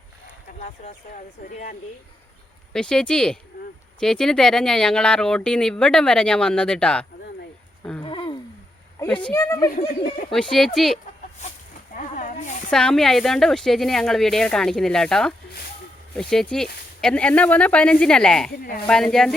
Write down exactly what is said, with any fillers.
ചേച്ചി ചേച്ചിന് തിരഞ്ഞ ഞങ്ങൾ ആ റോട്ടിൽ നിന്ന് ഇവിടം വരെ ഞാൻ വന്നത് കേട്ടാ. ഉഷേച്ചി സ്വാമി ആയതുകൊണ്ട് ഉഷേച്ചിനെ ഞങ്ങൾ വീഡിയോയിൽ കാണിക്കുന്നില്ല കേട്ടോ. ഉഷേച്ചി എന്നാ പോന്ന പതിനഞ്ചിനല്ലേ? പതിനഞ്ചാം തീയതി